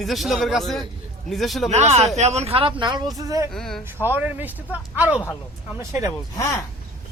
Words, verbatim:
নিজস্ব লোকের কাছে নিজস্ব লোকের কাছে তেমন খারাপ না, বলছে যে শহরের মিষ্টি তো আরো ভালো, আমরা সেটা বলছি। হ্যাঁ